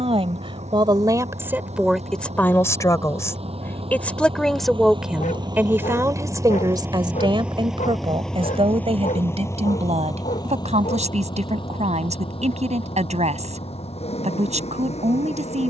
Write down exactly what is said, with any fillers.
time while the lamp set forth its final struggles. Its flickerings awoke him, and he found his fingers as damp and purple as though they had been dipped in blood. Accomplished these different crimes with impudent address, but which could only deceive